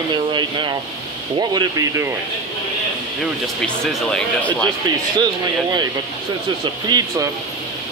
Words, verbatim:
in there right now, what would it be doing? It would just be sizzling. Just It'd like, just be sizzling away. But since it's a pizza,